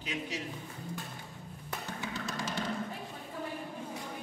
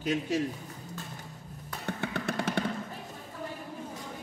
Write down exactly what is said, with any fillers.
Kill, kill.